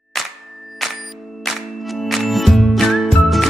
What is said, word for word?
(no speech)